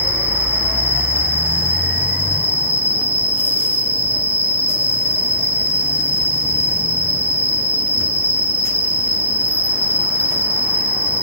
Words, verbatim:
(no speech)